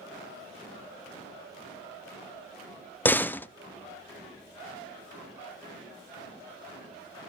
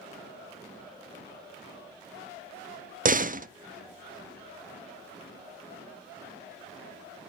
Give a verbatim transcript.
(no speech)